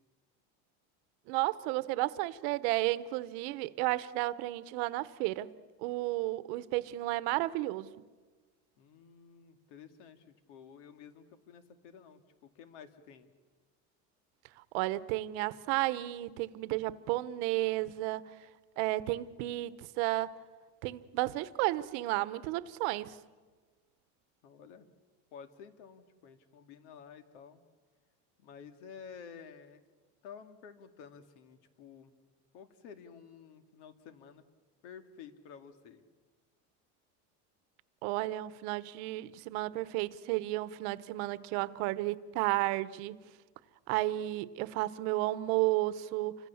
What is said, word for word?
Nossa, eu gostei bastante da ideia. Inclusive, eu acho que dava pra gente ir lá na feira. O, o espetinho lá é maravilhoso. Hum, interessante. Tipo, eu mesmo nunca fui nessa feira, não. Tipo, o que mais que tem? Olha, tem açaí, tem comida japonesa, é, tem pizza, tem bastante coisa assim lá, muitas opções. Olha, pode ser então. Tipo, a gente combina lá e tal. Mas é. Tava me perguntando assim, tipo, qual que seria um final de semana perfeito pra você? Olha, um final de, de semana perfeito seria um final de semana que eu acordo de tarde, aí eu faço meu almoço,